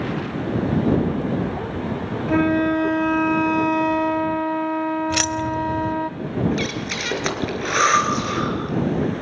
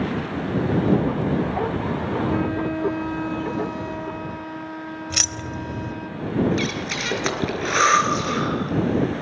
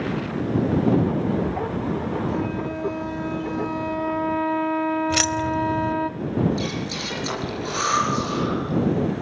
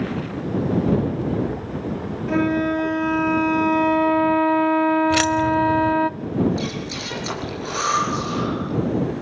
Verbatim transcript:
(no speech)